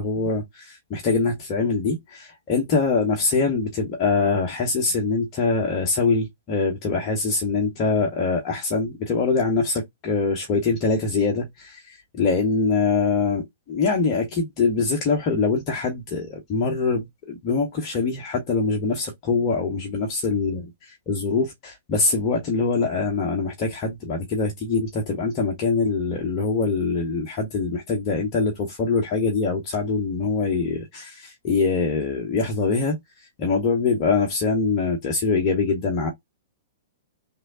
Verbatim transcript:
هو محتاج انها تتعمل دي. انت نفسيا بتبقى حاسس ان انت آه، سوي، آه، بتبقى حاسس ان انت آه، احسن، بتبقى راضي عن نفسك آه، شويتين ثلاثة زيادة. لان آه، يعني اكيد بالذات لو لو انت حد مر بموقف شبيه، حتى لو مش بنفس القوة او مش بنفس ال- الظروف، بس بوقت اللي هو لا انا انا محتاج حد، بعد كده تيجي انت تبقى انت مكان ال- اللي هو ال- الحد اللي محتاج ده، انت اللي توفر له الحاجة دي او تساعده ان هو ي- ي- يحظى بها. الموضوع بيبقى نفسيا تأثيره إيجابي جدا.